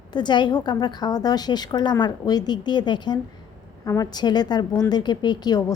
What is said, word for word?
তো যাই হোক, আমরা খাওয়া দাওয়া শেষ করলাম। আর ওই দিক দিয়ে দেখেন আমার ছেলে তার বোনদেরকে পেয়ে কী অবস্থা।